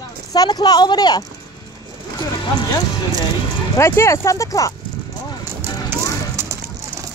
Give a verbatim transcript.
Santa Claus over there. He could have come yesterday. Right there, Santa Claus.